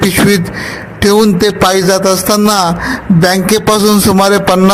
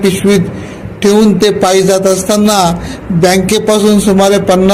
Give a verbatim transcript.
पिशवीत ठेवून ते पायी जात असताना बँकेपासून सुमारे पन्नास